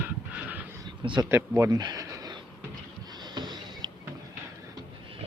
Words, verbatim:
สเต็ปบน